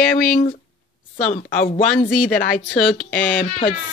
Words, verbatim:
wearing some a onesie that I took and put